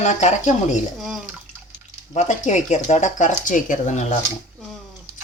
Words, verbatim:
நான் கரைக்க முடியல. வதக்கி வைக்கிறதோட கரைச்சி வைக்கிறது நல்லாயிருக்கும்.